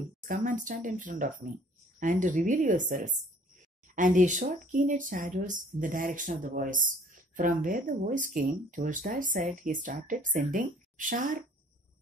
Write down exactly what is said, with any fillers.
Come and stand in front of me and reveal yourselves. And he shot keen-edged shadows in the direction of the voice. From where the voice came, towards that side, he started sending sharp